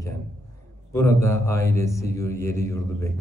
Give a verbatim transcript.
Burada ailesi, yeri yurdu bekliyor.